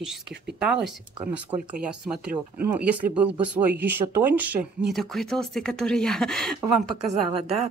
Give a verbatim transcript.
практически впиталась, насколько я смотрю. Ну, если был бы слой еще тоньше, не такой толстый, который я вам показала, да,